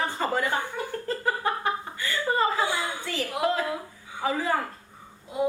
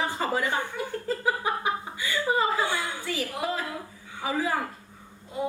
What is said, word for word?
ขอเบอร์ได้ปะมึงเอาทำไมจีบเออเอาเรื่อง